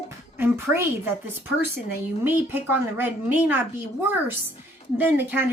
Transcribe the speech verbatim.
and pray that this person that you may pick on the red may not be worse than the candidate